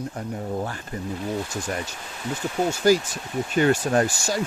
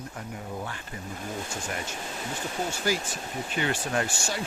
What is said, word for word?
and a lap in the water's edge. Mister Paul's feet, if you're curious to know, so